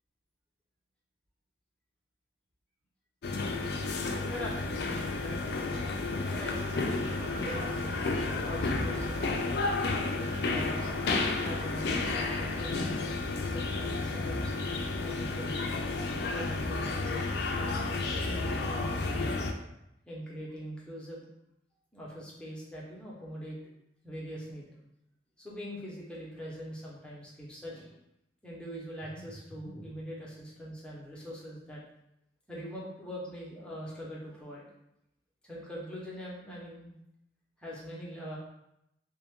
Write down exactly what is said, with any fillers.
in creating inclusive office space that you know accommodate various needs. So being physically present sometimes gives such individual access to immediate assistance and resources that remote work may uh, struggle to provide. So in conclusion, i, I mean has many uh,